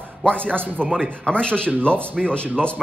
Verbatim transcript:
Why is he asking for money? Am I sure she loves me or she loves my